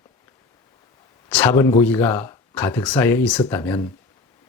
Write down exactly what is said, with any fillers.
잡은 고기가 가득 쌓여 있었다면